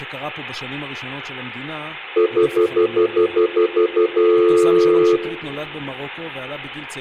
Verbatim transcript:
שקרה פה בשנים הראשונות של המדינה, רודף אחרי מנהיגיה. דוקטור סמי שלום שטרית נולד במרוקו ועלה בגיל צעיר